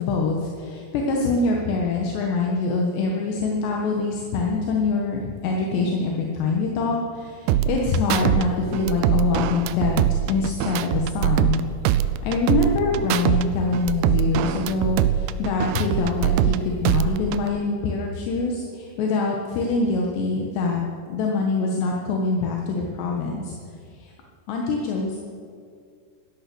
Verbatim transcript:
both, because when your parents remind you of every centavo they spent on your education every time you talk, it's hard not to feel like a walking debt instead of a son. I remember Ryan telling me a few years ago that he felt like he could not even buy a new pair of shoes without feeling guilty that the money was not going back to the province. Auntie Josie